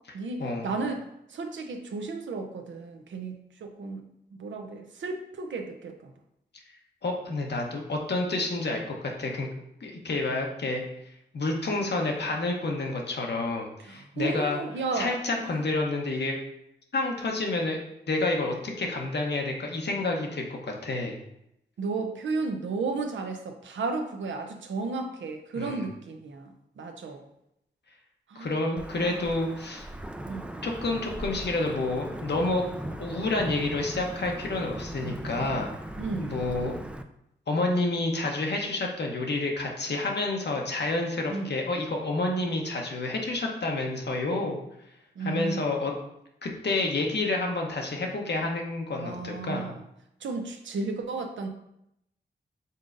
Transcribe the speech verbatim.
니, 어, 나는 솔직히 조심스러웠거든. 괜히 조금, 뭐라 그래, 슬프게 느낄까 봐. 어, 근데 나도 어떤 뜻인지 알 것 같아. 그, 이렇게 막, 이렇게 물풍선에 바늘 꽂는 것처럼 내가 오, 야, 살짝 건드렸는데 이게 팡 터지면은 내가 이걸 어떻게 감당해야 될까? 이 생각이 들 것 같아. 너 표현 너무 잘했어. 바로 그거야. 아주 정확해. 그런 음, 느낌이야. 맞아. 그럼, 그래도 음, 조금 조금씩이라도 뭐 너무 우울한 얘기로 시작할 필요는 없으니까 음, 뭐 어머님이 자주 해주셨던 요리를 같이 하면서 자연스럽게 어 음, 이거 어머님이 자주 해주셨다면서요 하면서 어, 음. 그때 얘기를 한번 다시 해보게 하는 건 어떨까? 아, 좀 주- 즐거웠던